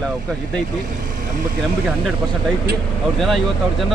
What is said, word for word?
ಅವಕಾಶ ಇದ್ದೈತಿ. ನಂಬಿಕೆ ನಂಬಿಕೆ ಹಂಡ್ರೆಡ್ ಪರ್ಸೆಂಟ್ ಐತಿ. ಅವ್ರ ಜನ ಇವತ್ತು ಅವ್ರ ಜನ